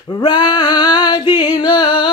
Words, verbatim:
riding up.